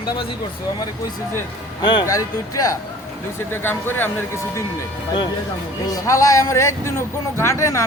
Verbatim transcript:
দাবাজি করছো আমারে কইছে যে গাড়ি দুইটা দুই সাইডে কাম করে আপনার কিছু দিন নেই শালা আমার একদিনও কোনো ঘাটে না